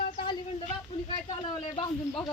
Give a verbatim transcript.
बापूनी काय चालवलंय बांधून बघा.